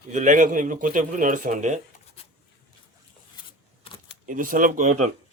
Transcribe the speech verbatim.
ఇది లెంగా ఇప్పుడు కొత్తప్పుడు నడుస్తుంది. ఇది సెలబ్ కాటన్